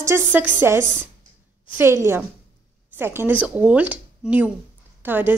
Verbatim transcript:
First is success, failure. Second is old, new. Third is